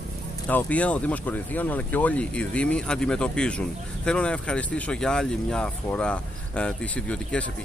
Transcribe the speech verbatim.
τα οποία ο Δήμος Κορινθίων αλλά και όλοι οι Δήμοι αντιμετωπίζουν. Θέλω να ευχαριστήσω για άλλη μια φορά ε, τις ιδιωτικές επιχειρήσεις